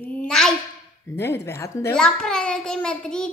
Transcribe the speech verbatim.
Nei. Nei, wer hat denn der? Lappere di Madrid.